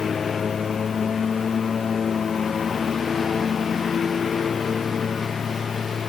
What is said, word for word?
(no speech)